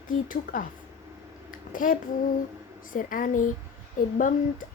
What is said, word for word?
key took off. "Careful," said Annie. "It bumped